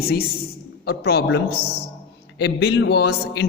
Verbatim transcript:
or problems, a bill was introduced